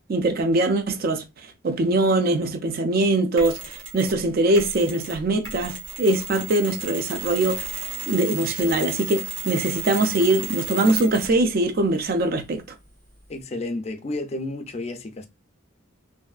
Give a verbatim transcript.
intercambiar nuestras opiniones, nuestros pensamientos, nuestros intereses, nuestras metas, es parte de nuestro desarrollo de, emocional. Así que necesitamos seguir, nos tomamos un café y seguir conversando al respecto. Excelente, cuídate mucho, Jessica.